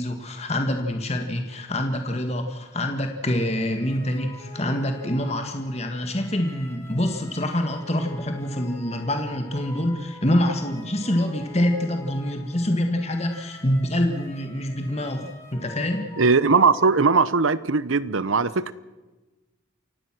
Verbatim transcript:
عندك بن شرقي، عندك رضا، عندك آه، مين تاني، عندك امام عاشور. يعني انا شايف ان بص بصراحه انا اكتر واحد بحبه في الاربعه اللي انا قلتهم دول امام عاشور. بحس ان هو بيجتهد كده بضمير، بحسه بيعمل حاجه بقلبه م- مش بدماغه، انت فاهم؟ إيه، امام عاشور امام عاشور لعيب كبير جدا، وعلى فكره